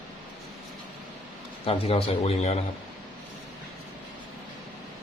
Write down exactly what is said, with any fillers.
ตามที่เราใส่โอลิงแล้วนะครับ